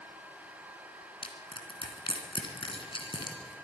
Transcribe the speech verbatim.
(no speech)